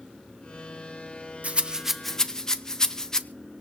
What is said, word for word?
(no speech)